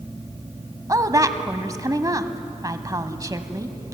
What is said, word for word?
"Oh, that corner's coming off," cried Polly cheerfully.